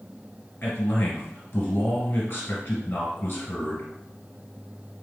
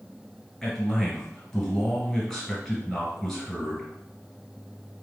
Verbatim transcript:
At length the long-expected knock was heard.